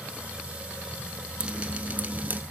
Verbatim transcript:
(no speech)